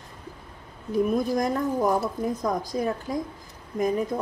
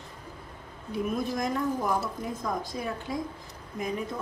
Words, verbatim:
नींबू जो है ना वो आप अपने हिसाब से रख लें। मैंने तो